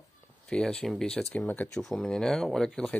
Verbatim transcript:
فيها شي مبيشات كما كتشوفوا من هنا، ولكن الخيط